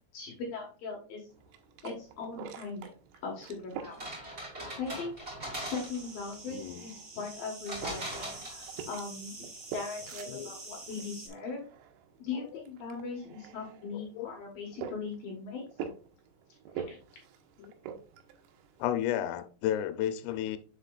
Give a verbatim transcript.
to without guilt is its own kind of superpower. I think setting boundaries is part of resolving um, narrative about what we deserve. Do you think boundaries and self-belief are basically teammates? Oh yeah, they're basically